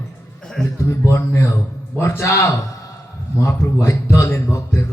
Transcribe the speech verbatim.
তুমি বর নেও, বর চাও। মহাপ্রভু বাধ্য হলেন ভক্তের